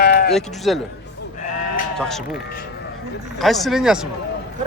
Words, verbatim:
ikki yuz ellik. Yaxshi bu. Qaysi liniyasi bu?